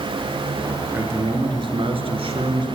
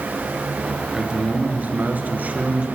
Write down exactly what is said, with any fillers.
At the moment, his master showed